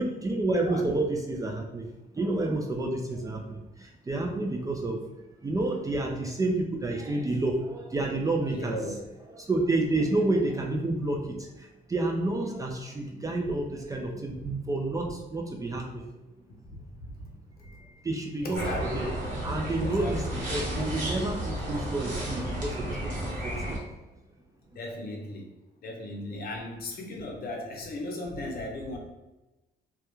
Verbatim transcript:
Do you know why most of all these things are happening? Do you know why most of all these things are happening? They're happening because of, you know, they are the same people that is doing the law. They are the lawmakers. So there, there is no way they can even block it. There are laws that should guide all this kind of thing for not not to be happening. They should be laws for them. And they know this because they will never put this law in because of people support Definitely, definitely. And speaking of that, so you know, sometimes I do want